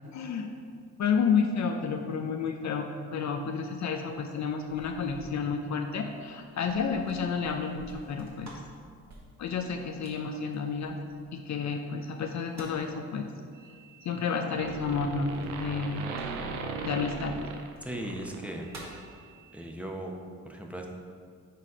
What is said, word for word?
Fue algo muy feo, te lo juro, muy, muy feo, pero pues gracias a eso pues tenemos como una conexión muy fuerte. Al día de hoy pues ya no le hablo mucho, pero pues, pues yo sé que seguimos siendo amigas y que pues a pesar de todo eso pues siempre va a estar ese amor, ¿no? de, de amistad. Sí, es que eh, yo, por ejemplo,